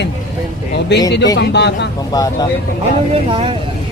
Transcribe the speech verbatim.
O, twenty-two pambata. Pambata. Ano yun ha?